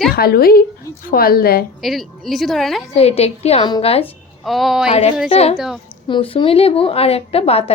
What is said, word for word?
ভালোই ফল দেয়। এটা লিচু ধরে না? এটা একটি আম গাছ, ও আর একটা মৌসুমী লেবু, আর একটা বাতাবি।